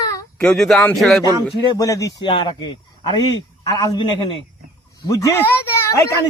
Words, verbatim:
কেউ যদি আম ছিঁড়ে বলবে, ছিঁড়ে বলে দিচ্ছি আর কি, আর এই আর আসবি না এখানে, বুঝছিস? এই কানে